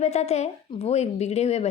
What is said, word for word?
बताते हैं वो एक बिगड़े हुए